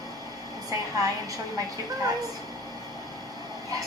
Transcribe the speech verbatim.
and say hi and show you my cute cats. Yes.